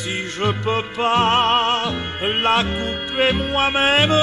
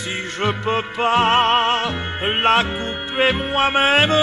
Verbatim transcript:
Si je peux pas la couper moi-même,